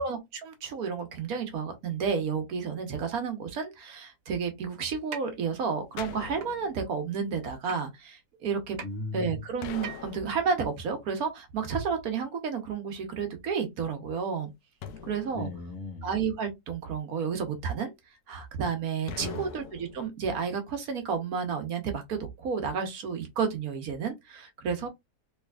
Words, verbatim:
틀어 놓고 춤추고 이런 걸 굉장히 좋아하는데 여기서는 제가 사는 곳은 되게 미국 시골이어서 그런 거 할 만한 데가 없는 데다가 이렇게 예 음. 그런 아무튼 할 만한 데가 없어요. 그래서 막 찾아봤더니 한국에는 그런 곳이 그래도 꽤 있더라고요. 그래서 네. 아이 활동 그런 거 여기서 못하는 아 그다음에 친구들도 이제 좀 이제 아이가 컸으니까 엄마나 언니한테 맡겨 놓고 나갈 수 있거든요 이제는. 그래서